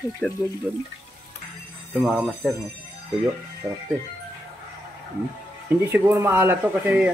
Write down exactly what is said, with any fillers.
Nagkadagdag. Ito mga master, no? Tuyo. Sarap to eh. Hmm? Hindi siguro maalat to kasi